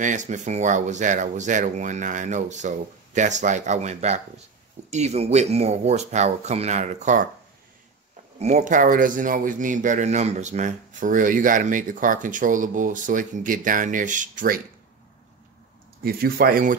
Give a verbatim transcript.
advancement from where I was at. I was at a one ninety, so that's like I went backwards. Even with more horsepower coming out of the car. More power doesn't always mean better numbers, man. For real, you got to make the car controllable so it can get down there straight. If you fighting with